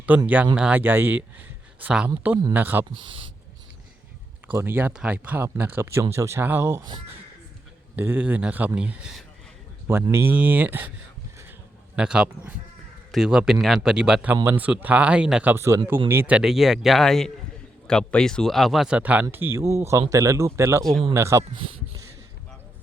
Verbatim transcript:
ต้นยางนาใหญ่สามต้นนะครับขออนุญาตถ่ายภาพนะครับช่วงเช้าๆดื้อนะครับนี้วันนี้นะครับถือว่าเป็นงานปฏิบัติธรรมวันสุดท้ายนะครับส่วนพรุ่งนี้จะได้แยกย้ายกลับไปสู่อาวาสสถานที่อยู่ของแต่ละรูปแต่ละองค์นะครับ